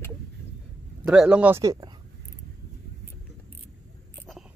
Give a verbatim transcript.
Drek longgar sikit.